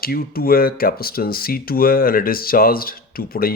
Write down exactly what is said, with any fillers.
Q two है, capacitance C two है and it is charged to potential